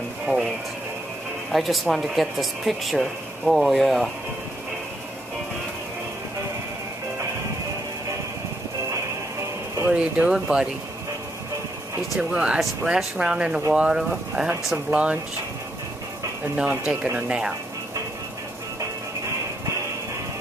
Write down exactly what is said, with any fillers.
hold. I just wanted to get this picture. Oh yeah. What are you doing, buddy? He said, well, I splashed around in the water, I had some lunch, and now I'm taking a nap.